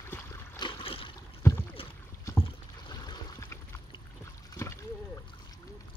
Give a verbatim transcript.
(no speech)